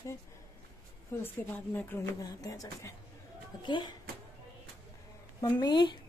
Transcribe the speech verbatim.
हैं, फिर उसके बाद मैक्रोनी बनाते हैं जाके। Okay mummy